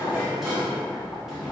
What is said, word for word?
(no speech)